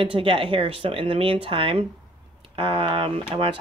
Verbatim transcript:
to get here. So in the meantime, um, I want to